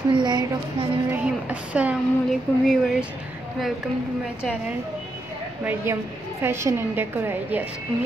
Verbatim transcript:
बिस्मिल्लाहिर्रहमानिर्रहीम। अस्सलामुअलैकुम viewers, welcome to my channel Maryam fashion and decor ideas.